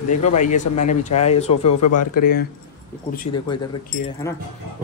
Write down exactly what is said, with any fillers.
देख लो भाई, ये सब मैंने बिछाया है, ये सोफे वोफे बाहर करे हैं, ये कुर्सी देखो इधर रखी है है ना।